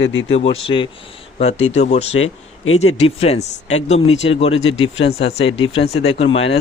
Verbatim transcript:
দ্বিতীয় বর্ষে বা তৃতীয় বর্ষে এই যে ডিফারেন্স একদম নিচের গড়ে যে ডিফারেন্স আছে, ডিফারেন্সে দেখুন মাইনাস